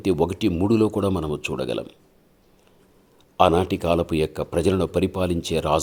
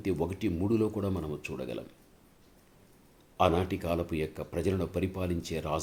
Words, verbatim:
ఒకటి మూడులో కూడా మనము చూడగలం. ఆనాటి కాలపు యొక్క ప్రజలను పరిపాలించే రాజు